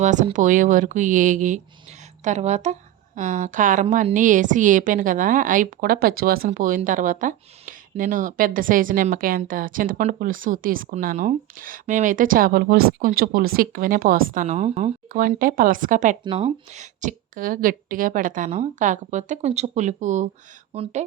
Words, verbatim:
వాసన పోయే వరకు వేగి తర్వాత కారం అన్నీ వేసి వేపాను కదా, అవి కూడా పచ్చివాసన పోయిన తర్వాత నేను పెద్ద సైజు నిమ్మకాయ అంత చింతపండు పులుసు తీసుకున్నాను. మేమైతే చేపల పులుసుకి కొంచెం పులుసు ఎక్కువనే పోస్తాను. ఎక్కువ అంటే పలసగా పెట్టను, చిక్కగా గట్టిగా పెడతాను. కాకపోతే కొంచెం పులుపు ఉంటే